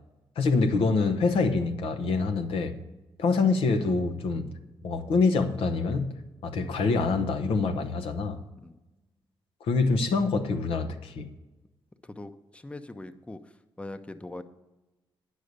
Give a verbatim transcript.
사실 근데 그거는 회사 일이니까 이해는 하는데 평상시에도 좀 뭔가 꾸미지 않고 다니면 아 되게 관리 안 한다 이런 말 많이 하잖아. 음, 그게 좀 심한 것 같아 우리나라 특히. 더더욱 심해지고 있고, 만약에 너가